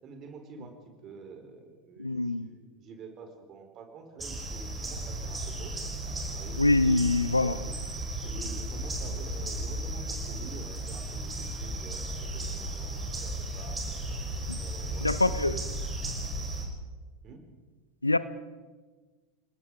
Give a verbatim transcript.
Ça me démotive un petit peu. euh, j'y j'y vais pas souvent. Par contre, là, il fait- il commence à faire un peu beau. Euh, il fait Oui, nuit. voilà. Et je commence à, re- euh, je recommence à courir, à faire un peu de footing euh, avec mes enfants, faire des passes. Euh, Il n'y a voilà. pas, Et, euh, hmm il y a